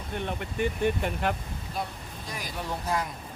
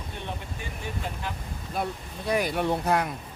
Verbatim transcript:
คือเราไปตืดๆกันครับเราไม่ใช่เราลงทาง